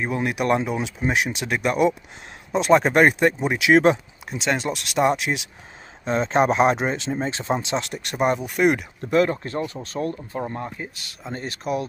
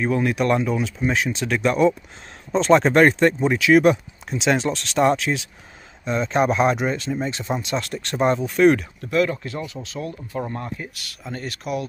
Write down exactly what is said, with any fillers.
You will need the landowner's permission to dig that up. Looks like a very thick muddy tuber, contains lots of starches, uh, carbohydrates, and it makes a fantastic survival food. The burdock is also sold on foreign markets, and it is called